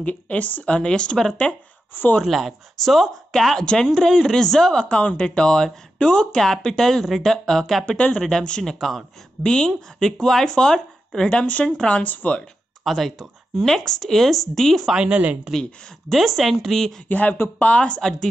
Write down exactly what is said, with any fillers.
S ಎಷ್ಟು ಬರುತ್ತೆ four lac. So ಕ್ಯಾ general reserve account it all to capital ರಿಡ capital redemption account being required for redemption transferred. ಅದಾಯಿತು. Next is the final entry. This entry you have to pass at the